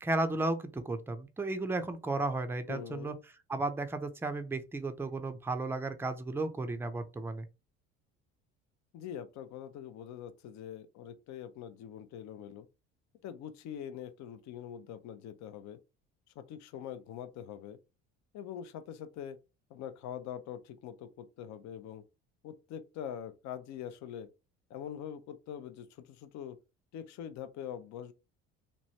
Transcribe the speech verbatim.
খেলাধুলাও কিন্তু করতাম। তো এগুলো এখন করা হয় না। এটার জন্য হুম। আবার দেখা যাচ্ছে আমি ব্যক্তিগত কোনো ভালো লাগার কাজগুলোও করি না বর্তমানে। জি, আপনার কথা থেকে বোঝা যাচ্ছে যে অনেকটাই আপনার জীবনটা এলোমেলো। এটা গুছিয়ে এনে একটা রুটিনের মধ্যে আপনার যেতে হবে। সঠিক সময়ে ঘুমাতে হবে এবং সাথে, সাথে আপনার খাওয়া-দাওয়াটাও ঠিকমতো করতে হবে এবং প্রত্যেকটা কাজই আসলে এমনভাবে করতে হবে যে ছোট, ছোট টেকসই ধাপে অভ্যাস